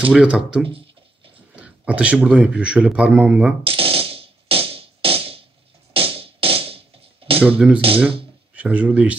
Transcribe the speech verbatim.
Buraya taktım. Ateşi buradan yapıyor. Şöyle parmağımla. Gördüğünüz gibi şarjörü değiştirdim.